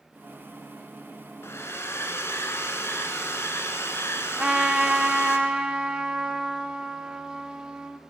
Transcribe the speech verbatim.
(no speech)